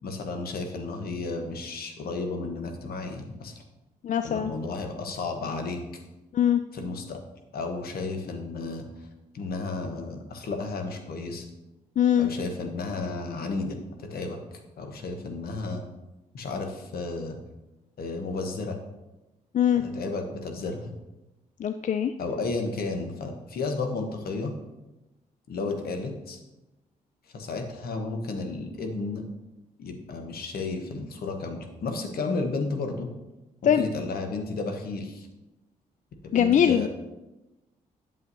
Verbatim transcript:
مثلا شايف إن هي مش قريبة مننا اجتماعيا مثلا، إن مثلا. الموضوع هيبقى صعب عليك امم. في المستقبل، أو شايف إن إنها أخلاقها مش كويسة، أو امم. شايف إنها عنيدة هتتعبك، أو شايف إنها مش عارف آه، آه، مبذرة امم. هتتعبك بتبذيرها، اوكي. أو أيا كان. ففي أسباب منطقية لو اتقالت، فساعتها ممكن الابن يبقى مش شايف الصورة كاملة. نفس الكلام للبنت برضه، ممكن طيب. يتقال لها يا بنتي ده بخيل، يا بنتي جميل. ده